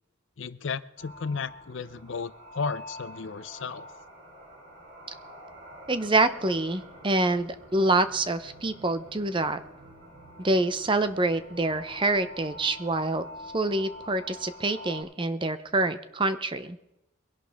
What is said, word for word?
You get to connect with both parts of yourself. Exactly. And lots of people do that. They celebrate their heritage while fully participating in their current country.